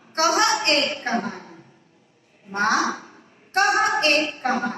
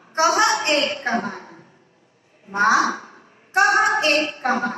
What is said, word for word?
कह एक कहानी। माँ कह एक कहानी।